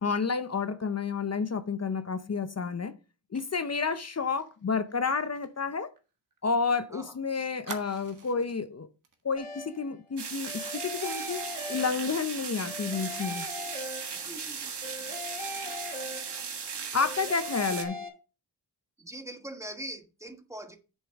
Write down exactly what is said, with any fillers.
Online order करना या online shopping करना काफ़ी आसान है। इससे मेरा शौक बरकरार रहता है और हाँ। उसमें अ, कोई कोई किसी की किसी किसी किस्म की उल्लंघन नहीं आती बीच में। जी, जी, जी। आपका क्या ख़्याल है? जी, बिल्कुल, मैं भी थिंक पॉज़ि